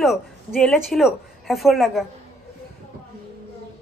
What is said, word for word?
জেলে ছিল হেফর লাগা।